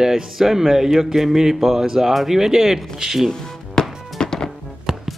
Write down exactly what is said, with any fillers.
Adesso è meglio che mi riposa. Arrivederci.